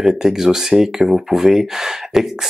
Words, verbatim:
est exaucé, que vous pouvez ex